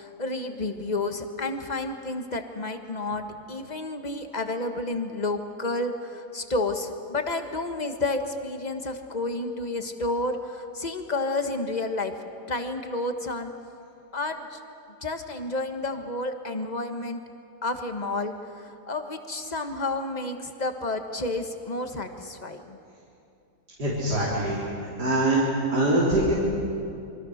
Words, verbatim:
read reviews, and find things that might not even be available in local stores. But I do miss the experience of going to a store, seeing colors in real life, trying clothes on, or just enjoying the whole environment of a mall, uh, which somehow makes the purchase more satisfying. Exactly. And another thing